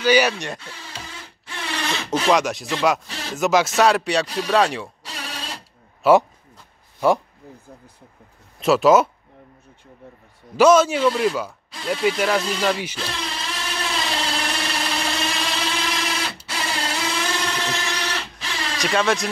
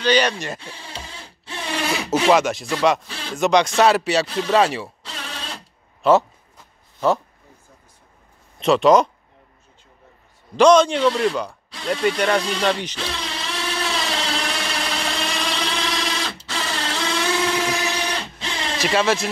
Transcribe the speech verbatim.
Wzajemnie. Układa się. Zobacz, zobacz sarpie jak przy braniu. O? O? Co to? Do niech obrywa. Lepiej teraz niż na Wiśle. Ciekawe czy